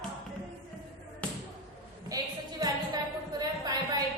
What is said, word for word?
x ची value काय put करूया, पाय बाय